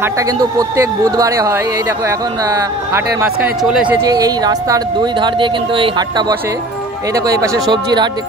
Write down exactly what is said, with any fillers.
হাটটা কিন্তু প্রত্যেক বুধবারে হয়। এই দেখো এখন হাটের মাঝখানে চলে এসেছে, এই রাস্তার দুই ধার দিয়ে কিন্তু এই হাটটা বসে। এই দেখো এই পাশে সবজির হাট।